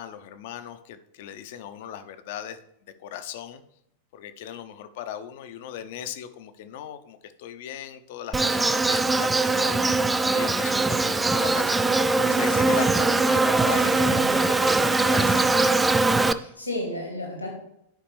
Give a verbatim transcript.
a los hermanos que, que le dicen a uno las verdades de corazón porque quieren lo mejor para uno, y uno de necio como que no, como que estoy bien, todas las Sí, lo, lo,